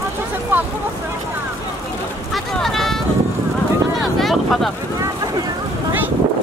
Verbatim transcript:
아, 저 제 거 안 뽑았어요. 받은 사람 안 받았어요? 받아.